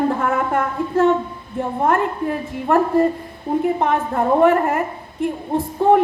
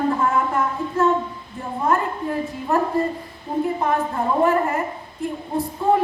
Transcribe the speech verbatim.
धारा का इतना व्यवहारिक जीवंत उनके पास धरोहर है कि उसको